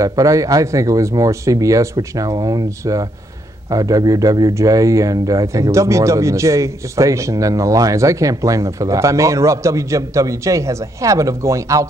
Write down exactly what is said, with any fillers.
But I, I think it was more C B S, which now owns uh, uh, W W J, and I think and it was W W J, more than the station than the Lions. I can't blame them for that. If I may interrupt, W W J has a habit of going out